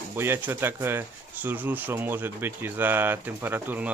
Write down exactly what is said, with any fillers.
Бо я що так сужу, що може бути із-за температурного